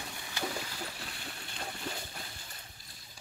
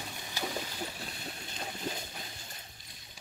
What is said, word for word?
(no speech)